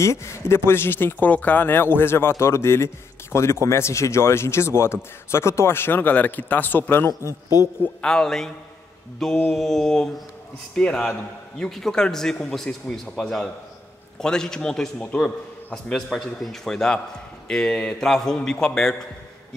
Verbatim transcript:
E depois a gente tem que colocar, né, o reservatório dele, que quando ele começa a encher de óleo a gente esgota. Só que eu tô achando, galera, que tá soprando um pouco além do esperado. E o que, que eu quero dizer com vocês com isso, rapaziada? Quando a gente montou esse motor, as primeiras partidas que a gente foi dar, é, travou um bico aberto.